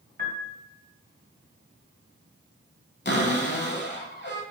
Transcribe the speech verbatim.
(no speech)